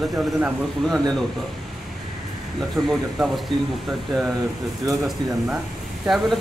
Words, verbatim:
त्यावेळेला त्यांनी आंबोळी पुढून आणलेलं होतं. लक्ष्मणभाऊ जगताप असतील, मुक्ता टिळक असतील यांना त्यावेळेला